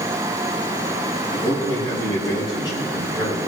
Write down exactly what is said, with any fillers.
Opening of the advantage to prepare